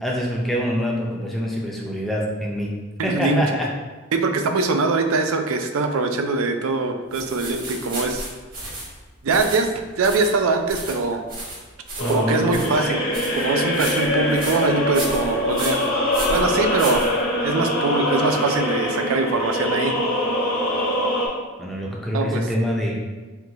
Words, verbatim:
Has desbloqueado una nueva preocupación de ciberseguridad en mí. Sí, sí, porque está muy sonado ahorita eso que se están aprovechando de todo, todo esto del Lifting, como es. Ya, ya, ya había estado antes, pero como que es muy fácil. Como es un perfil público, ahí tú puedes como poner. Bueno, sí, pero es más público, es más fácil de sacar información ahí. Bueno, lo que creo No, que es el pues tema de